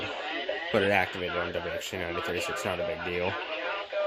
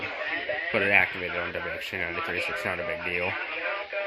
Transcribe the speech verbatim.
But it activated on W X three ninety-three, so it's not a big deal.